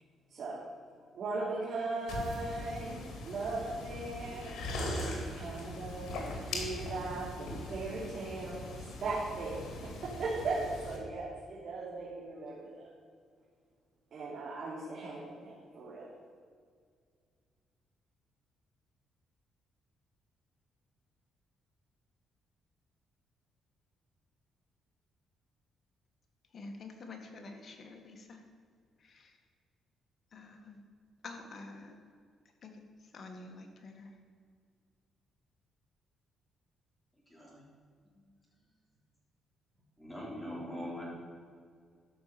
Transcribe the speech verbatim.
So, one of a kind, love affair, read about the fairy tales, that thing. So yes, it does make me remember them. And uh, I used to hang with them for real. Yeah, thanks so much for that share, Lisa. Um, oh, uh, I think it's on you, Lightbringer. Thank you, Ellie. Nam yo ho